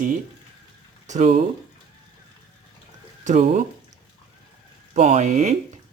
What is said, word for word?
through through point